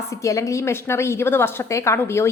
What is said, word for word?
അല്ലെങ്കിൽ ഈ മെഷീനറി ഇരുപത് വർഷത്തേക്കാണ് ഉപയോഗിക്കുന്നത്.